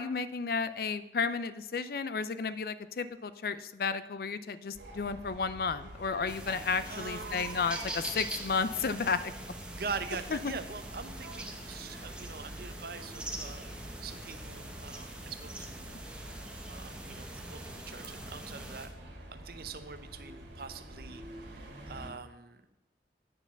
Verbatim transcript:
you making that a permanent decision, or is it gonna be like a typical church sabbatical where you're ta just doing for one month? Or are you gonna actually say, "No, it's like a six-month sabbatical?" Got it, got that. Yeah, well, I'm thinking, s uh, you know, under the advice of, uh, some people, um, that's been, um, you know, from local church and outside of that, I'm thinking somewhere between possibly, um